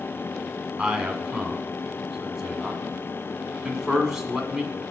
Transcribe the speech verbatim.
I have come, said Zadok, and first let me